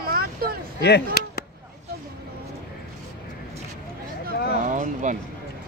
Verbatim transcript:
ये round one